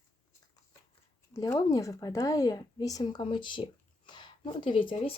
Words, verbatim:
Для Овнів випадає вісімка мечів. Ну, дивіться, вісімка